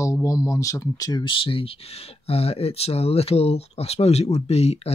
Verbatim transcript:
one one seven two C. Uh, it's a little, I suppose it would be